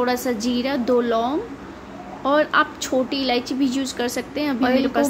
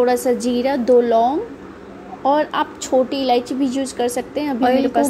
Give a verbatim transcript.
थोड़ा सा जीरा, दो लौंग और आप छोटी इलायची भी यूज़ कर सकते हैं। अभी मेरे पास